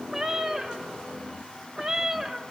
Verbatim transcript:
(no speech)